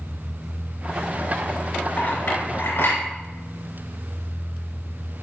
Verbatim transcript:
(no speech)